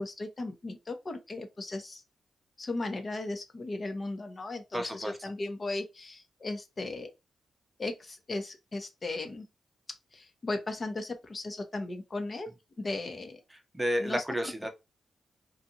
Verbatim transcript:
justo y tan bonito porque, pues, es su manera de descubrir el mundo, ¿no? Por Entonces, yo supuesto. también voy, este, ex es este, voy pasando ese proceso también con él de, De no la sé por qué curiosidad.